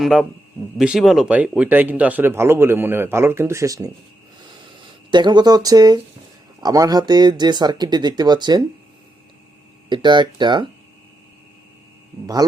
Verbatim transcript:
আমরা বেশি ভালো পাই ওইটাই কিন্তু আসলে ভালো বলে মনে হয়, ভালোর কিন্তু শেষ নেই। তো এখন কথা হচ্ছে, আমার হাতে যে সার্কিটটি দেখতে পাচ্ছেন এটা একটা ভালো